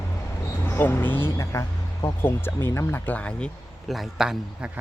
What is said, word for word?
องค์นี้นะคะก็คงจะมีน้ำหนักหลายหลายตันนะคะ